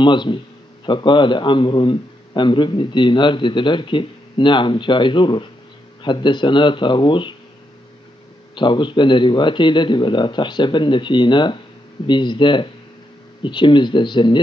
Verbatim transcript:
olmaz mı? Fekale Amrun, Emr ibn Dinar dediler ki naam, caiz olur. Haddesena Tavus, Tavus bana rivayet eyledi ve la tahsebenne fînâ, bizde, içimizde zennet